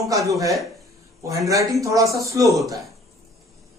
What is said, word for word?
का जो है वो हैंडराइटिंग थोड़ा सा स्लो होता है।